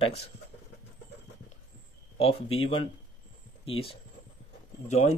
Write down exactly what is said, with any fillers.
vertex of V one is join